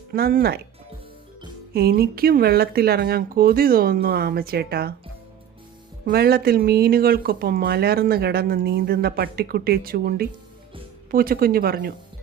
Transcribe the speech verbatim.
നന്നായി. എനിക്കും വെള്ളത്തിലിറങ്ങാൻ കൊതി തോന്നുന്നു ആമച്ചേട്ടാ. വെള്ളത്തിൽ മീനുകൾക്കൊപ്പം മലർന്ന് കിടന്ന് നീന്തുന്ന പട്ടിക്കുട്ടിയെ ചൂണ്ടി പൂച്ചക്കുഞ്ഞ് പറഞ്ഞു.